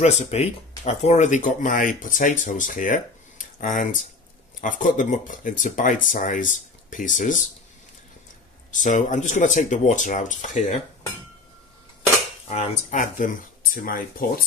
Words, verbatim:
recipe. I've already got my potatoes here, and I've cut them up into bite-sized pieces. So I'm just going to take the water out of here and add them to my pot.